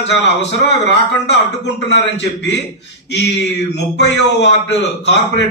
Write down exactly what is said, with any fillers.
చాలా అవసరం, అవి రాకుండా అడ్డుకుంటున్నారని చెప్పి ఈ ముప్పయో వార్డు కార్పొరేటర్